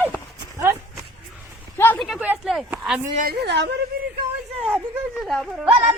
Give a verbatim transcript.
চল থেকে কই আসলে আমি আমার বিড়ি খাওয়াইছে আমি কইছি না